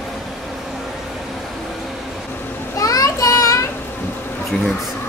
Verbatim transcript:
Daddy. Put your hands.